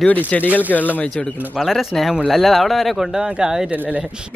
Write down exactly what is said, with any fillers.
Duty ചെടികൾക്ക് വെള്ളം ഒഴിച്ചു കൊടുക്കുന്നു. വളരെ സ്നേഹമുള്ള, അല്ലാതെ അവിടെ വരെ കൊണ്ടുപോകാൻ ആയിട്ടല്ലേ.